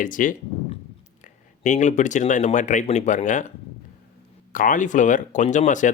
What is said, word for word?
ஆயிடுச்சு. நீங்களும் பிடிச்சிருந்தால் இந்த மாதிரி ட்ரை பண்ணி பாருங்கள். காலிஃப்ளவர் கொஞ்சமாக சேர்த்து